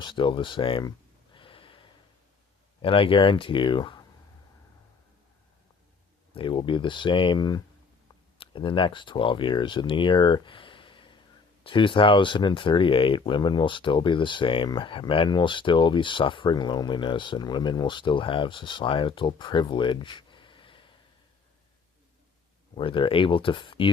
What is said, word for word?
still the same. And I guarantee you, they will be the same in the next twelve years. In the year two thousand thirty-eight, women will still be the same. Men will still be suffering loneliness, and women will still have societal privilege where they're able to